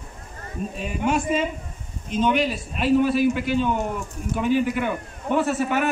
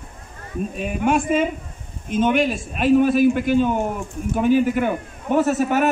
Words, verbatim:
eh, máster y noveles. Ahí nomás hay un pequeño inconveniente, creo. Vamos a separar.